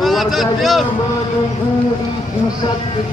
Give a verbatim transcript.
Allah